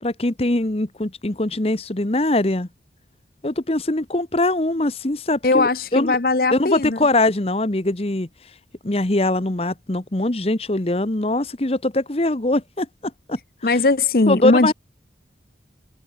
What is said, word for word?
Para quem tem incon- incontinência urinária, eu tô pensando em comprar uma, assim, sabe? Porque Eu eu, acho que eu, vai não- valer a eu não vou ter pena. coragem, não, amiga, de me arriar lá no mato, não, com um monte de gente olhando. Nossa, que já tô até com vergonha. Mas Tô assim, doida, uma mas